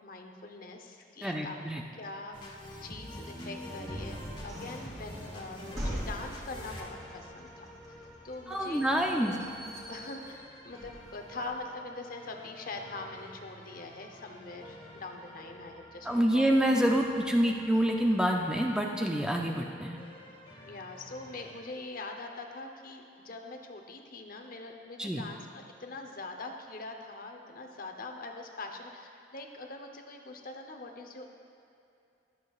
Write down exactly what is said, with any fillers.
Mindfulness कि correct, आपको correct. क्या चीज इफेक्ट कर रही है। अगेन व्हेन मुझे डांस करना बहुत पसंद था, तो ओह मुझे नाइस! मतलब अ, था, मतलब इन द सेंस अभी शायद हाँ मैंने छोड़ दिया है, somewhere down the line I have just अब ये फॉरगॉटन। मैं ज़रूर पूछूँगी क्यों लेकिन बाद में, बट चलिए आगे बढ़ते हैं। या सो मैं मुझे ये याद आता था कि जब मैं छोटी थी ना, मेरा मुझे जी, डांस में इतना ज्यादा कीड़ा था, इतना ज्यादा आई वाज पैशनेट। लाइक अगर मुझसे कोई पूछता था ना व्हाट इज योर